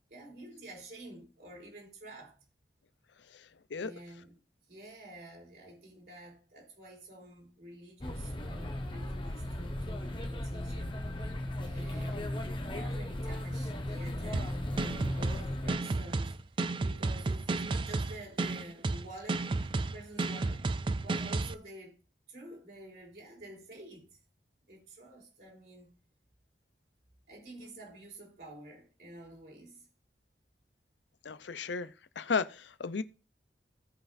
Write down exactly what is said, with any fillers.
yeah, guilty, ashamed, or even trapped. Yeah. And yeah, I think that that's why some religious uh, beliefs to, to meditation um, can damage mental health of persons, because it's not just the, the, the wallet, person's wallet, but also the true, the yeah, the faith, the trust. I mean, I think it's abuse of power in all ways. No, for sure. Abuse.